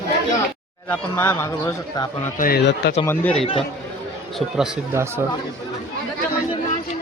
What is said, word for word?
आपण माया मागं बघू शकता. आपण आता हे दत्ताचं मंदिर आहे इथं सुप्रसिद्ध असं.